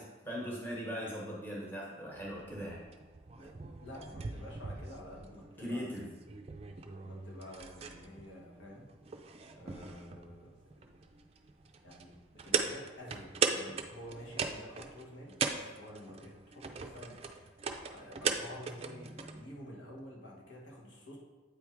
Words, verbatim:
فاهم روزماري بقى يظبط بيها البتاع تبقى حلوه كده يعني. لا ما تبقاش على كده، على قد ما كرييتيف تبقى على هي فاهم يعني هو ماشي على روزماري هو لما تحط مثلا يجيبوا من الاول بعد كده تاخد الصوص